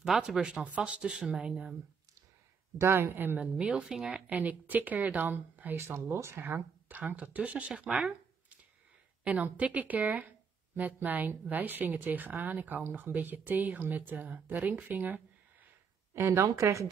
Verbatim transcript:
waterbeurs dan vast tussen mijn um, duim en mijn middelvinger. En ik tik er dan, hij is dan los, hij hangt, hangt ertussen zeg maar. En dan tik ik er met mijn wijsvinger tegenaan. Ik hou hem nog een beetje tegen met de, de ringvinger. En dan krijg ik